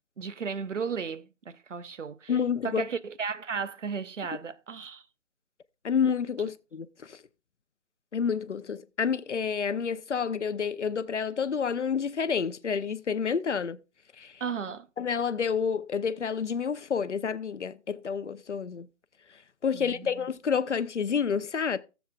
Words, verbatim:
De creme brulee da Cacau Show. Muito Só que aquele que é a casca recheada. Ah, É muito gostoso. É muito gostoso. A, mi, é, a minha sogra, eu, dei, eu dou pra ela todo ano um diferente, pra ela ir experimentando. aham. Quando ela deu, eu dei pra ela o de mil folhas, amiga. É tão gostoso. Porque ele tem uns crocantezinhos, sabe?